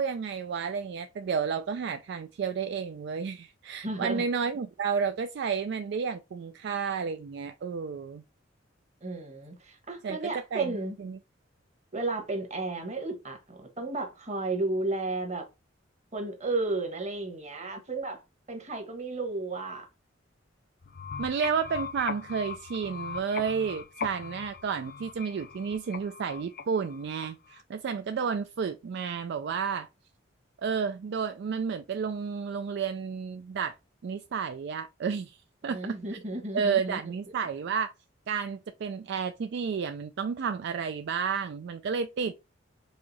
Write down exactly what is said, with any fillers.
ยังไงวะอะไรเงี้ยแต่เดี๋ยวเราก็หาทางเที่ยวได้เองเว้ยวันน้อยๆของเราเราก็ใช้มันได้อย่างคุ้มค่าอะไรอย่างเงี้ยเอออืมอ่ะแล้วฉันก็จะไปเนี่ยเป็นทีนี้เวลาเป็นแอร์ไม่อึดอัดเหรอต้องแบบคอยดูแลแบบคนอื่นอะไรอย่างเงี้ยซึ่งแบบเป็นใครก็ไม่รู้อ่ะมันเรียกว่าเป็นความเคยชินเว้ยฉันนะก่อนที่จะมาอยู่ที่นี่ฉันอยู่สายญี่ปุ่นไงแล้วฉันก็โดนฝึกมาแบบว่าเออโดนมันเหมือนเป็นโรงโรงเรียนดัดนิสัยอะเอ้ย อืเออม ดัดนิสัยว่าการจะเป็นแอร์ที่ดีอ่ะมันต้องทำอะไรบ้างมันก็เลยติด